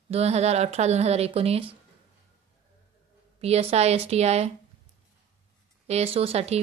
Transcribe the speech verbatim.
दोन हजार अठरा दोन हजार एकोणीस P S I S T I A S ओसाठी